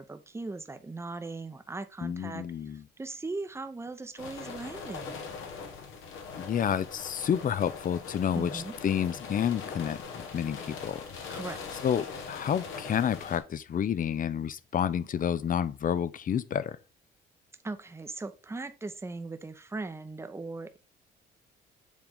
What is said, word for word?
nonverbal cues like nodding or eye contact Mm. to see how well the story is landing. Yeah, it's super helpful to know which Hmm. themes can connect with many people. Correct. So, how can I practice reading and responding to those nonverbal cues better? Okay, so practicing with a friend or